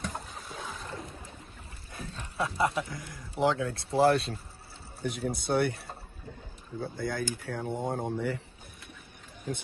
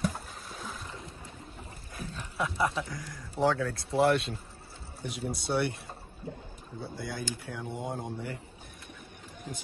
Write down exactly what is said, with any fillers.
Like an explosion. As you can see, we've got the eighty pound line on there.